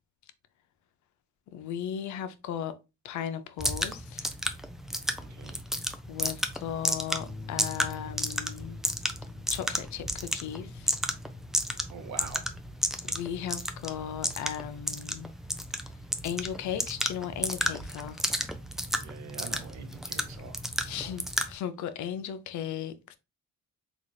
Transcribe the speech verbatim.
We have got pineapples. We've got um, chocolate chip cookies. Oh, wow. We have got um, angel cakes. Do you know what angel cakes are? Yeah, yeah, I know what angel cakes are. We've got angel cakes,